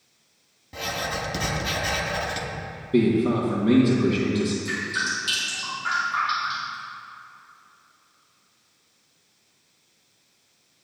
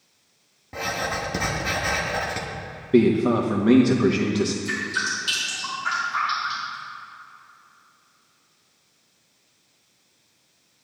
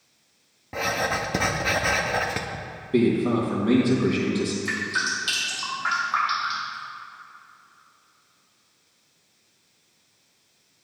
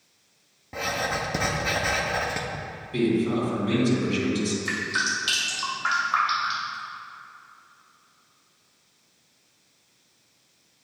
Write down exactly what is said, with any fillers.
Be it far from me to push you to...